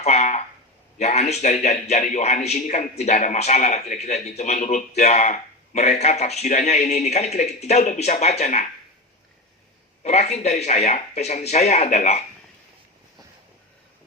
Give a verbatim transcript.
Apa Yohanes dari dari Yohanes ini kan tidak ada masalah lah kira-kira gitu menurut ya, mereka tafsirannya ini ini kan kira-kira kita udah bisa baca. Nah, terakhir dari saya, pesan saya adalah